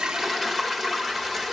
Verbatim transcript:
(no speech)